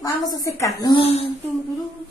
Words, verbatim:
Vamos a secarlo.